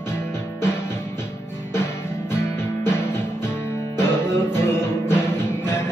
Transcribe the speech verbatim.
(no speech)